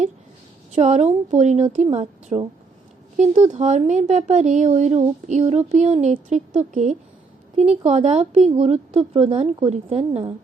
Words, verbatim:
চরম পরিণতি মাত্র। কিন্তু ধর্মের ব্যাপারে ঐরূপ ইউরোপীয় নেতৃত্বকে তিনি কদাপি গুরুত্ব প্রদান করিতেন না।